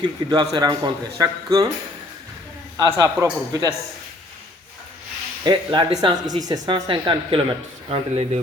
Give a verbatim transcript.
qui doivent se rencontrer. Chacun a sa propre vitesse. Et la distance ici, c'est cent cinquante kilomètres entre les deux.